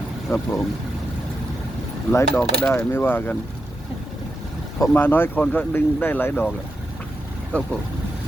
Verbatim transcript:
ครับผมหลายดอกก็ได้ไม่ว่ากันพอมาน้อยคนก็ดึงได้หลายดอกแหละครับผม